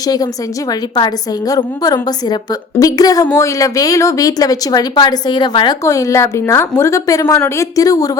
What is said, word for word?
அபிஷேகம் செஞ்சு வழிபாடு செய்யுங்க, ரொம்ப ரொம்ப சிறப்பு. விக்கிரகமோ இல்ல வேலோ வீட்டுல வச்சு வழிபாடு செய்யற வழக்கம் இல்லை அப்படின்னா முருகப்பெருமானுடைய திரு உருவ